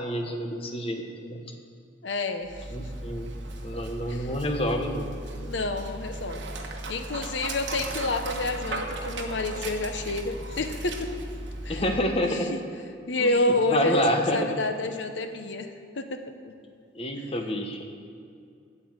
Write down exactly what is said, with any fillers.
Reagindo desse jeito. É. Enfim, não, não, não resolve. Não, não resolve. Inclusive, eu tenho que ir lá fazer a janta, porque meu marido já já chega. E eu, hoje, a responsabilidade da janta é minha. Eita, bicho.